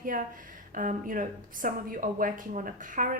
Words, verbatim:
here. Um, you know, some of you are working on a current